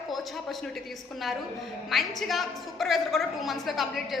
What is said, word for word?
Coach opportunity తీసుకున్నారు. మంచిగా supervisor కూడా టూ మంత్స్లో కంప్లీట్